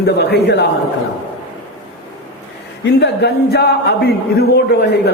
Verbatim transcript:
இந்த வகைகளாக இருக்கலாம். இந்த கஞ்சா, அபின் இது போன்ற வகைகள்